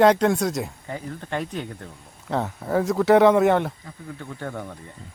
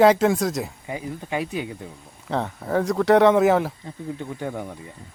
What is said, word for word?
Act അനുസരിച്ചേ ഇത് കയറ്റി വയ്ക്കത്തേ ഉള്ളൂ. ആ കുറ്റകരമാണെന്നറിയാമല്ലോ. കുറ്റകരമാണെന്നറിയാം.